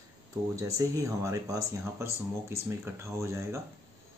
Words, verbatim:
तो जैसे ही हमारे पास यहाँ पर स्मोक इसमें इकट्ठा हो जाएगा